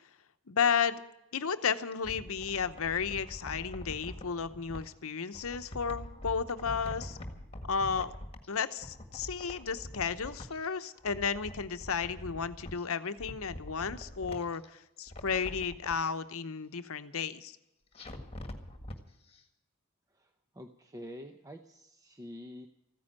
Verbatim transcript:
But it would definitely be a very exciting day full of new experiences for both of us. Uh, let's see the schedules first, and then we can decide if we want to do everything at once or spread it out in different days. Okay, I see.